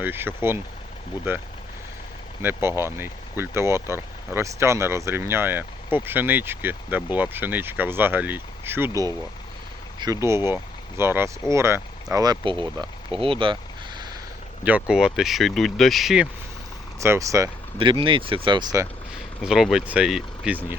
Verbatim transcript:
Що фон буде непоганий. Культиватор розтягне, розрівняє. По пшенички, де була пшеничка, взагалі чудово. Чудово зараз оре, але погода. Погода, дякувати, що йдуть дощі. Це все дрібниці, це все зробиться і пізніше.